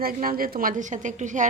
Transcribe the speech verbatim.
দেখলাম যে তোমাদের সাথে একটু শেয়ার